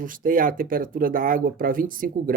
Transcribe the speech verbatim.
ajustei a temperatura da água para vinte e cinco graus.